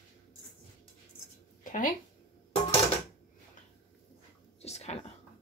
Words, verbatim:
Okay. Just kind of